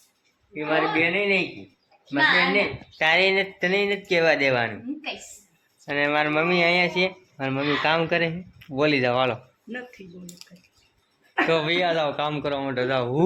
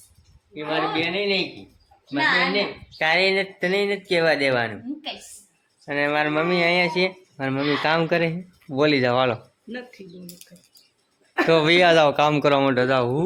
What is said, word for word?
એ મારી બેન નહીં કી મારી બેન તારે એને તને નથી કહેવા દેવાનું અને મારી મમ્મી અહીંયા છે મારી મમ્મી કામ કરે છે બોલી જાવ હાલો નથી બોલું તો ભૈયા જાઓ કામ કરવા માંડો જાઓ